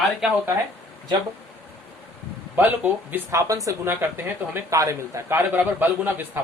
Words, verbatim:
कार्य क्या होता है, जब बल को विस्थापन से गुना करते हैं तो हमें कार्य मिलता है। कार्य बराबर बल गुना विस्थापन।